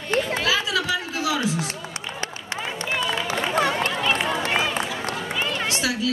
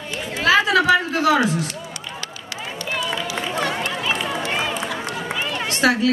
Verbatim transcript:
Laten na parque de Gorges. Está